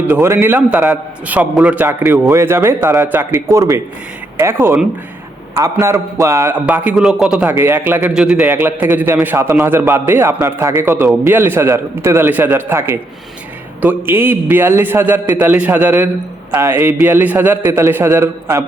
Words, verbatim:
ধরে নিলাম তারা সবগুলোর চাকরি হয়ে যাবে, তারা চাকরি করবে। এখন আপনার বাকিগুলো কত থাকে? এক লাখের যদি দেয়, এক লাখ থেকে যদি আমি সাতান্ন হাজার বাদ দিই, আপনার থাকে কত? বিয়াল্লিশ হাজার তেতাল্লিশ হাজার থাকে। তো এই বিয়াল্লিশ হাজার তেতাল্লিশ হাজারের এই বিয়াল্লিশ হাজার তেতাল্লিশ হাজার